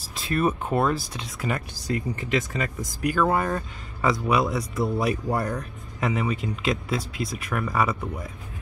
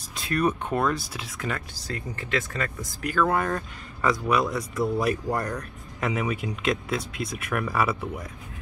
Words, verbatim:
two cords to disconnect, so you can disconnect the speaker wire as well as the light wire, and then we can get this piece of trim out of the way.